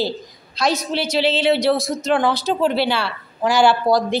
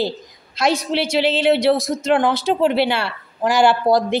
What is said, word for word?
high স্কুলে চলে গেলেও যোগসূত্র নষ্ট করবে না, ওনারা পদ